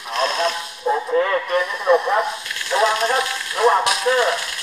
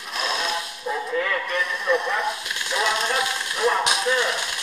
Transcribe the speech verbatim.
เอาละครับโอเคเกมนี้สนุกครับระวังนะครับระหว่างบังเกอร์